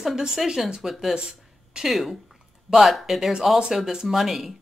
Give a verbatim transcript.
some decisions with this too, but there's also this money